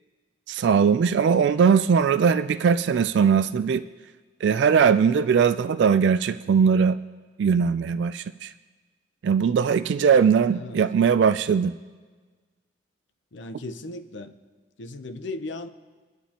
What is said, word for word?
sağlamış ama ondan sonra da hani birkaç sene sonra aslında bir e, her albümde biraz daha daha gerçek konulara yönelmeye başlamış. Yani bunu daha ikinci albümden Evet. yapmaya başladı. Yani kesinlikle. Kesinlikle. Bir de bir an